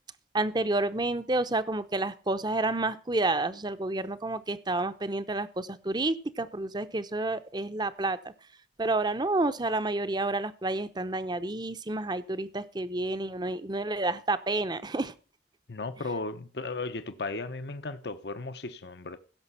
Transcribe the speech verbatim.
anteriormente, o sea, como que las cosas eran más cuidadas, o sea, el gobierno como que estaba más pendiente de las cosas turísticas, porque sabes que eso es la plata. Pero ahora no, o sea, la mayoría ahora las playas están dañadísimas, hay turistas que vienen y uno, uno le da hasta pena. No, pero, pero, oye, tu país a mí me encantó, fue hermosísimo, hombre.